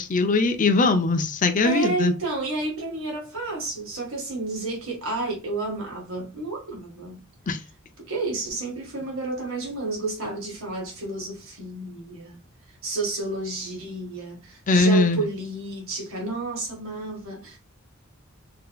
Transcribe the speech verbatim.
aquilo e, e vamos, segue a É, vida. então, e aí pra mim era fácil. Só que assim, dizer que, ai, eu amava, não amava. Porque é isso, eu sempre fui uma garota mais de humanas, gostava de falar de filosofia, sociologia, Aham. geopolítica, nossa, amava.